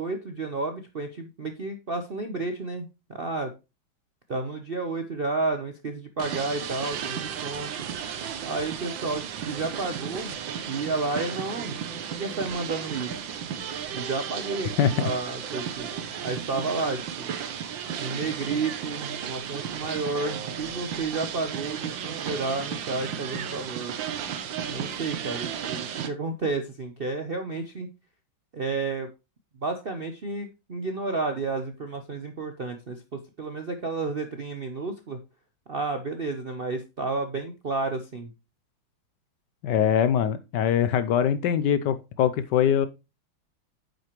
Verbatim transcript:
oito, dia nove, tipo, a gente meio que passa um lembrete, né? Ah, estamos no dia oito já, não esqueça de pagar e tal, tem desconto. Aí o pessoal que já pagou, ia lá e não, ninguém tá me mandando isso. Eu já paguei a coisa. Aí estava lá, tipo, em negrito, uma fonte maior. Se você já pagou, desconsiderar no site, fazer por favor. Não sei, cara, o que acontece, assim, que é realmente, é, basicamente, ignorar ali as informações importantes, né? Se fosse pelo menos aquelas letrinhas minúsculas, ah, beleza, né? Mas estava bem claro, assim. É, mano, aí agora eu entendi qual, qual que foi o,